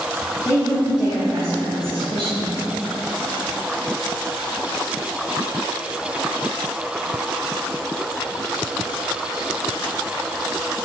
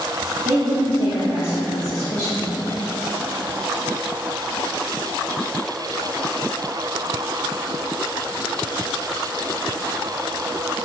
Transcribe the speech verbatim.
They wouldn't say their presence with suspicion.